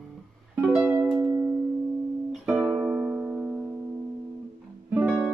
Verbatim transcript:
(no speech)